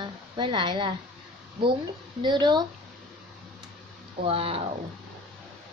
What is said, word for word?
với lại là bún noodle. Wow.